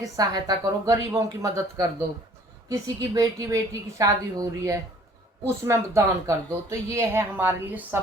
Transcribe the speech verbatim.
सहायता करो, गरीबों की मदद कर दो, किसी की बेटी बेटी की शादी हो रही है उसमें दान कर दो। तो ये है हमारे लिए सब